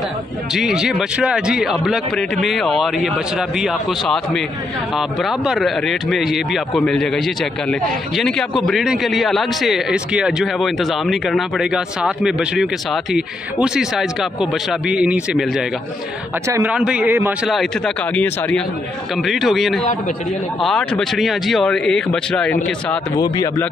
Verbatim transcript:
जी ये बछड़ा है जी अबलग प्रिंट में, और ये बछड़ा भी आपको साथ में बराबर रेट में ये भी आपको मिल जाएगा। ये चेक कर लें, यानी कि आपको ब्रीडिंग के लिए अलग से इसकी जो है वो इंतज़ाम नहीं करना पड़ेगा, साथ में बछड़ियों के साथ ही उसी साइज़ का आपको बछड़ा भी इन्हीं से मिल जाएगा। अच्छा इमरान भाई, ये माशाल्लाह इतने तक आ गई हैं, सारियाँ कंप्लीट हो गई हैं, आठ बछड़ियाँ जी और एक बछड़ा इनके साथ वो भी अबलग